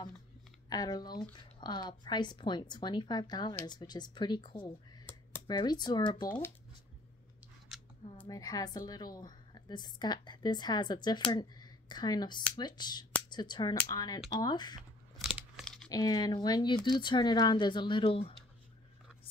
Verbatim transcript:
um, at a low uh, price point, twenty-five dollars, which is pretty cool. Very durable. Um, it has a little, this got this has a different kind of switch to turn on and off. And when you do turn it on, there's a little